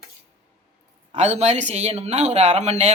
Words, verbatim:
அது மாதிரி செய்யணும்னா ஒரு அரை மணி நேரம்